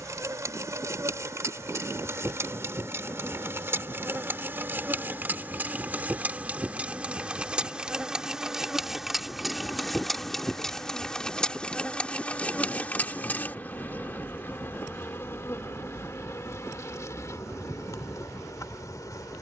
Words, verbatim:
(no speech)